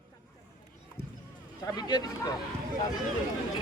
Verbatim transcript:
Sabi dia di situ.